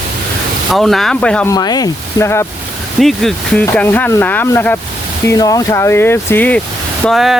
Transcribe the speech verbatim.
เอาน้ำไปทำไหมนะครับนี่คือคือกังหันน้ำนะครับพี่น้องชาว เอ เอฟ ซี แต่